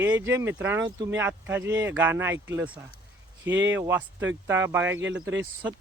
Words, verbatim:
हे जे मित्रांनो तुम्ही आत्ता जे गाणं ऐकलं सा, हे वास्तविकता बघायला गेलं तर हे सत्य